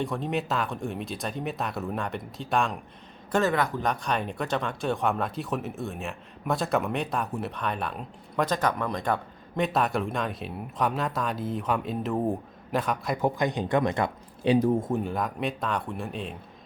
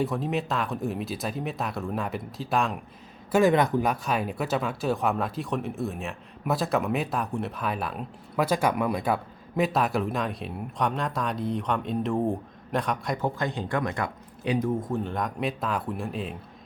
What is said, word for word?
เป็นคนที่เมตตาคนอื่นมีจิตใจที่เมตตากรุณาเป็นที่ตั้งก็เลยเวลาคุณรักใครเนี่ยก็จะมักเจอความรักที่คนอื่นๆเนี่ยมักจะกลับมาเมตตาคุณในภายหลังมักจะกลับมาเหมือนกับเมตตากรุณาเห็นความหน้าตาดีความเอ็นดูนะครับใครพบใครเห็นก็เหมือนกับเอ็นดูคุณหรือรักเมตตาคุณนั่นเอง